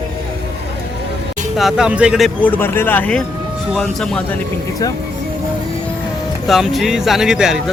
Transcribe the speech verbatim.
तर आता आमच्या इकडे पोट भरलेलं आहे, सुहानचं, माझं आणि पिंकीचं. तर आमची जाण्याची तयारी.